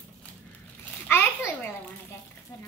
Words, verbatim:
I actually really want to get coconut.